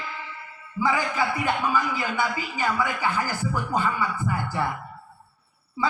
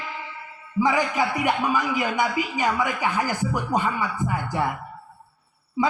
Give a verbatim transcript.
Mereka tidak memanggil nabinya, mereka hanya sebut Muhammad saja.